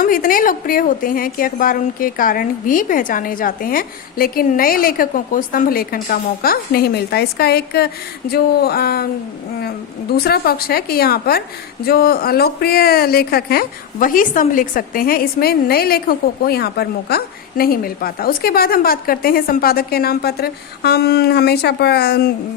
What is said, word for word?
इतने लोकप्रिय होते हैं कि अखबार उनके कारण भी पहचाने जाते हैं, लेकिन नए लेखकों को स्तंभ लेखन का मौका नहीं मिलता। इसका एक जो आ, दूसरा पक्ष है कि यहाँ पर जो लोकप्रिय लेखक हैं वही स्तंभ लिख सकते हैं, इसमें नए लेखकों को यहाँ पर मौका नहीं मिल पाता। उसके बाद हम बात करते हैं संपादक के नाम पत्र। हम हमेशा पर